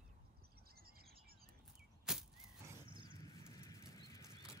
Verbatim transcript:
(no speech)